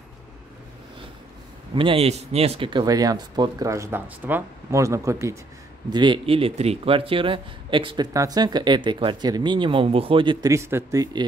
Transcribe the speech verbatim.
У меня есть несколько вариантов под гражданство. Можно купить две или три квартиры. Экспертная оценка этой квартиры минимум выходит триста